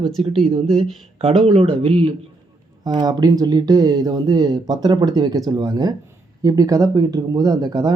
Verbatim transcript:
வச்சுக்கிட்டு இது வந்து கடவுளோட வில் அப்படின்னு சொல்லிட்டு இதை வந்து பத்திரப்படுத்தி வைக்க சொல்லுவாங்க. இப்படி கதை போய்கிட்டு இருக்கும்போது அந்த கதா